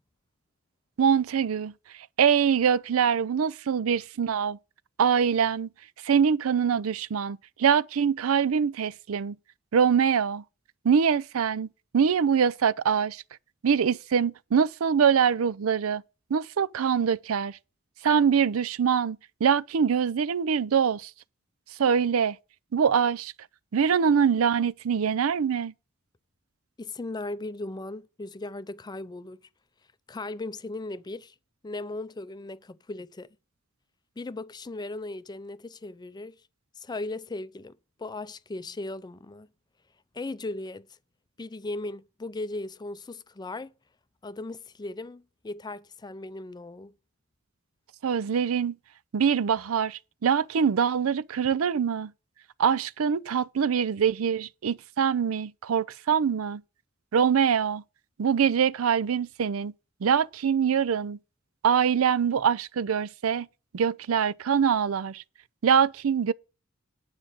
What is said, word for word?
Montagu, ey gökler bu nasıl bir sınav? Ailem senin kanına düşman, lakin kalbim teslim. Romeo, niye sen, niye bu yasak aşk? Bir isim nasıl böler ruhları, nasıl kan döker? Sen bir düşman, lakin gözlerin bir dost. Söyle, bu aşk Verona'nın lanetini yener mi? İsimler bir duman, rüzgarda kaybolur. Kalbim seninle bir, ne Montague ne Capulet'i. Bir bakışın Verona'yı cennete çevirir. Söyle sevgilim, bu aşkı yaşayalım mı? Ey Juliet, bir yemin bu geceyi sonsuz kılar. Adımı silerim, yeter ki sen benimle ol. Sözlerin bir bahar, lakin dalları kırılır mı? Aşkın tatlı bir zehir, içsem mi, korksam mı? Romeo, bu gece kalbim senin, lakin yarın ailem bu aşkı görse gökler kan ağlar. Lakin